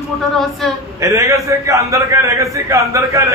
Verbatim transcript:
motor से रहस्य के अंदर का रहस्य का अंदर का